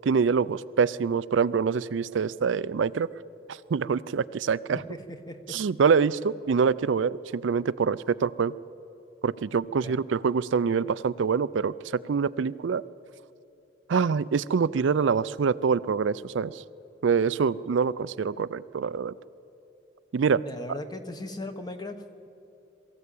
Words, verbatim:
tiene diálogos pésimos. Por ejemplo, no sé si viste esta de Minecraft, la última que saca. No la he visto y no la quiero ver, simplemente por respeto al juego. Porque yo considero que el juego está a un nivel bastante bueno, pero que saquen una película... Ay, es como tirar a la basura todo el progreso, ¿sabes? Eh, eso no lo considero correcto, la verdad. Y mira... Mira, la verdad que te soy sincero con Minecraft...